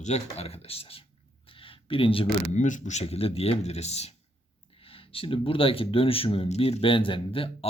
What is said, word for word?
olacak arkadaşlar. Birinci bölümümüz bu şekilde diyebiliriz. Şimdi buradaki dönüşümün bir benzerini de